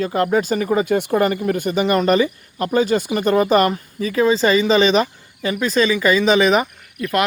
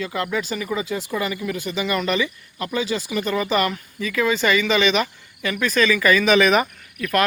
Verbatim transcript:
ఈ యొక్క అప్డేట్స్ అన్ని కూడా చేసుకోవడానికి మీరు సిద్ధంగా ఉండాలి. అప్లై చేసుకున్న తర్వాత ఈకేవైసీ అయిందా లేదా, ఎన్పిసిఐ లింక్ అయిందా లేదా, ఈ